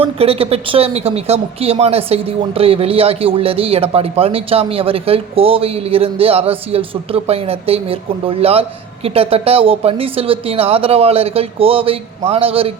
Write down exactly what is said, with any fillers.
கிடைக்கப்பெற்ற மிக மிக முக்கியமான செய்தி ஒன்று வெளியாகி உள்ளது. எடப்பாடி பழனிசாமி அவர்கள் கோவையில் இருந்து அரசியல் சுற்றுப்பயணத்தை மேற்கொண்டுள்ளார். கிட்டத்தட்ட ஓ பன்னீர்செல்வத்தின் ஆதரவாளர்கள் கோவை மாநகருக்கு